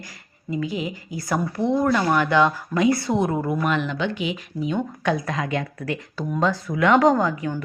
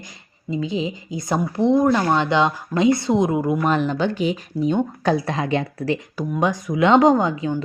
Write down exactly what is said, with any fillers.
ನಿಮಗೆ ಈ ಸಂಪೂರ್ಣವಾದ ಮೈಸೂರು ರುಮಾಲ್ನ ಬಗ್ಗೆ ನೀವು ಕಲಿತ ಹಾಗೆ ಆಗ್ತದೆ. ತುಂಬ ಸುಲಭವಾಗಿ ಒಂದು